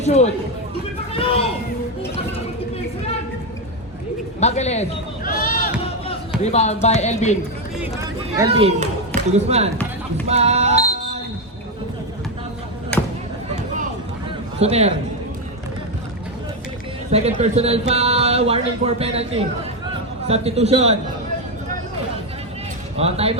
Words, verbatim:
Shoot. Makilis. Rebound by Elvin. Elvin. Si Guzman. Guzman. Suner. Second personal foul. Warning for penalty. Substitution. On time.